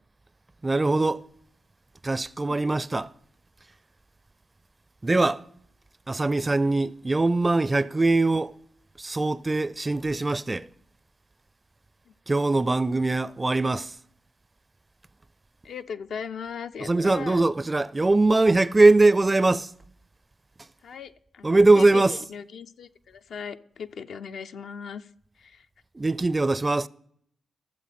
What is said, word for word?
なるほど、かしこまりました。ではあさみさんによんまんひゃくえんを想定申請しまして、今日の番組は終わります。ありがとうございます。あさみさん、どうぞこちらよんまんひゃくえんでございます。はい、おめでとうございます。料金しといてください。ペイペイでお願いします。現金で渡します。